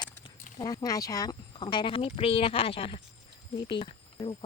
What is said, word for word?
นะงาช้างของไทยนะคะมีปรีนะคะงาช้างมีปรีลูก